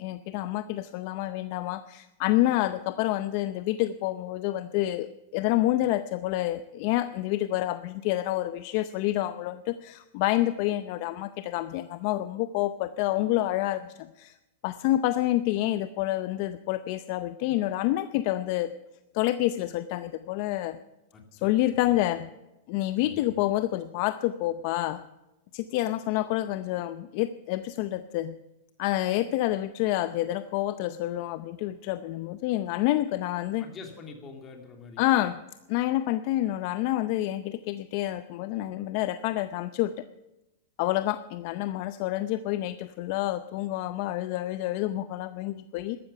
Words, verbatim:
என்கிட்ட அம்மாகிட்ட சொல்லாமா வேண்டாமா? அண்ணா அதுக்கப்புறம் வந்து இந்த வீட்டுக்கு போகும்போது வந்து எதனா மூஞ்சில அடிச்சா போல, "ஏன் இந்த வீட்டுக்கு வர?" அப்படின்ட்டு எதனா ஒரு விஷயம் சொல்லிடுவாங்களோன்ட்டு பயந்து போய் என்னோட அம்மாகிட்ட காமிச்சேன். எங்க அம்மா ரொம்ப கோவப்பட்டு அவங்களும் அழ ஆரம்பிச்சுட்டாங்க. பசங்க பசங்கன்ட்டு ஏன் இது போல வந்து இது போல பேசுறா? அப்படின்ட்டு என்னோட அண்ணன்கிட்ட வந்து தொலைபேசியில சொல்லிட்டாங்க. இது போல சொல்லியிருக்காங்க. "நீ வீட்டுக்கு போம்போது கொஞ்சம் பார்த்து போப்பா." சித்தி அதெல்லாம் சொன்னா கூட கொஞ்சம் ஏத் எப்படி சொல்றது? அத ஏத்துக்காத விட்டுரு. அது எதனா கோவத்துல சொல்லும் அப்டின்ட்டு விட்டுரு அப்டின்னும்போது, எங்க அண்ணனுக்கு நான் வந்து அட்ஜஸ்ட் பண்ணி போங்கன்ற மாரி. ஆ நான் என்ன பண்ணிட்டேன், என்னோட அண்ணன் வந்து என்கிட்ட கேட்டுட்டே இருக்கும்போது, நான் என்ன பண்ணேன் ரெக்கார்ட் எடுத்து அனுப்பிச்சு விட்டேன். அவ்வளோதான். எங்க அண்ணன் மனசு உடைஞ்சு போய் நைட்டு ஃபுல்லா தூங்காம அழுது, அழுது, அழுது முகம்லாம் வீங்கி போய்